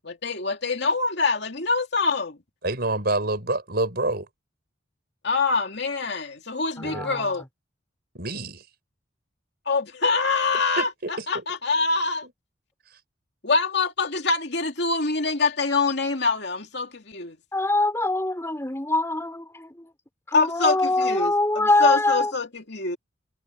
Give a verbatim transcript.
What they what they know him about? Let me know some. They know him about little bro, little bro. Oh man. So who is Big Yeah. Bro? Me. Oh. Why motherfuckers trying to get it to him and they got their own name out here? I'm so confused. I'm so confused. I'm so so so confused.